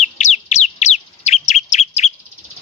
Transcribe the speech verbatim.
(no speech)